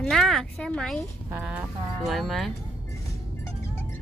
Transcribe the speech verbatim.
นาคใช่ไหมครับสวยไหม